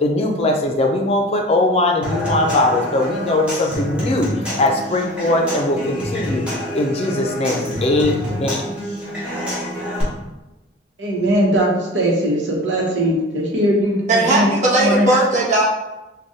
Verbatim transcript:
the new blessings that we won't put old wine in new wine bottles, but we know something new has spring forth and will continue in Jesus' name. Amen. Amen, Doctor Stacy. It's a blessing to hear you. And happy belated birthday, Doctor